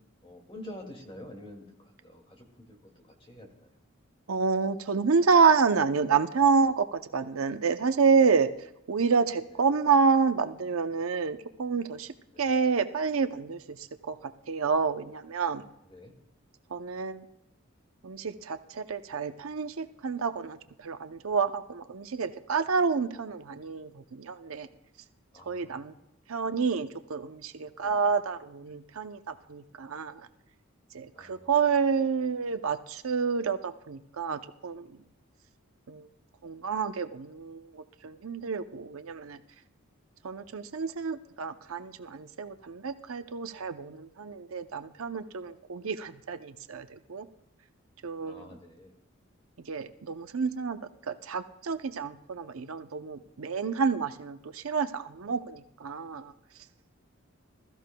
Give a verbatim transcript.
어 혼자 드시나요? 아니면 가 어 가족분들과도 같이 해야 되나요? 어 저는 혼자는 아니고 남편 것까지 만드는데 사실 오히려 제 것만 만들면은 쪼끔 더 쉽게 빨리 만들 수 있을 것 같아요. 왜냐하면 네. 저는 음식 자체를 잘 편식한다거나 좀 별로 안 좋아하고 막 음식에 이렇게 까다로운 편은 아니거든요. 근데 저희 아. 남편이 쪼끔 음식에 까다로운 편이다 보니까 이제 아. 그걸 맞추려다 보니까 쪼끔 음 건강하게 먹는 것도 좀 힘들고 왜냐면은 저는 좀 슴슴 그러니까 간이 좀 안 세고 담백해도 잘 먹는 편인데 남편은 좀 고기 반찬이 있어야 되고 아 좀 네. 이게 너무 슴슴하다 그러니까 자극적이지 않거나 막 이런 너무 맹한 맛이면 또 싫어해서 안 먹으니까